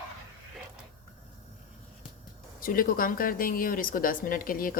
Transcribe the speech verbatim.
चूल्हे को कम कर देंगे और इसको दस मिनट के लिए